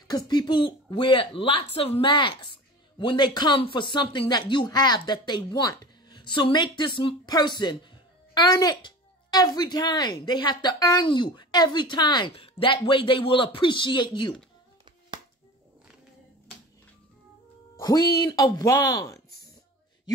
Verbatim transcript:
Because people wear lots of masks when they come for something that you have that they want. So make this person earn it every time. They have to earn you every time. That way they will appreciate you. Queen of Wands.